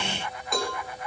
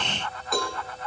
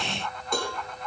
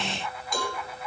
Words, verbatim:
(no speech)